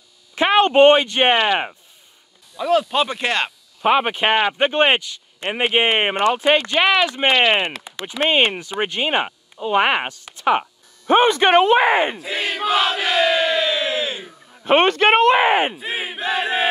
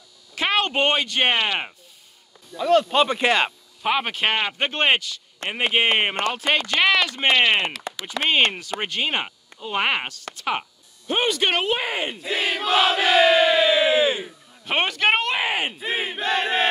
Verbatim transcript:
Cowboy Jeff. I'll go with Papa Cap. Papa Cap, the glitch in the game. And I'll take Jasmine, which means Regina last. Who's gonna win? Team Bobby! Who's gonna win? Team Benny!